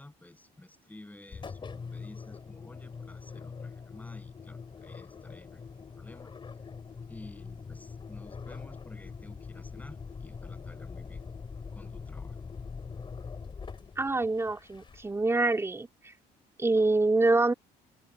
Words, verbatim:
pues me escribes o me dices como, oye, para hacer otra llamada y claro, ahí estaré, no hay ningún problema. Y pues nos vemos porque tengo que ir a cenar y ojalá te vaya muy bien con tu trabajo. Ay, no, gen- genial. Y, y nuevamente